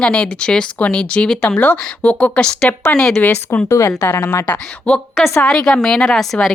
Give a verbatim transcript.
అనేది చేసుకొని జీవితంలో ఒక్కొక్క స్టెప్ అనేది వేసుకుంటూ వెళ్తారనమాట. ఒక్కసారిగా మీనరాశి వారికి